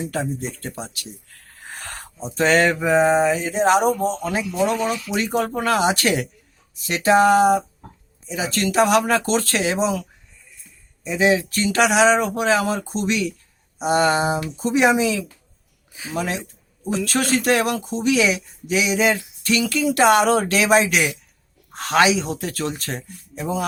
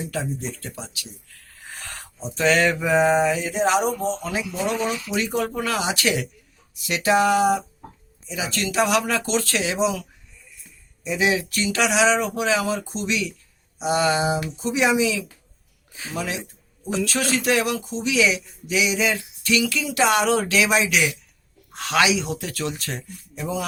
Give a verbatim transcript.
আমি দেখতে পাচ্ছি। অতএব এদের আরো অনেক বড় বড় পরিকল্পনা আছে, সেটা এরা চিন্তা ভাবনা করছে এবং এদের চিন্তাধারার ওপরে আমার খুবই খুবই আমি মানে উচ্ছ্বসিত এবং খুবই যে এদের থিঙ্কিংটা আরো ডে বাই ডে হাই হতে চলছে এবং